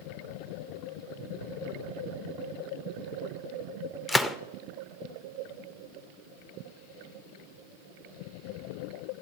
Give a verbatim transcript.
(no speech)